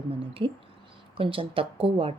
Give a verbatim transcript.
మనకి కొంచెం తక్కువ వాటర్